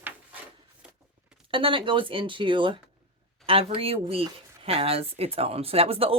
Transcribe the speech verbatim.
And then it goes into every week has its own. So that was the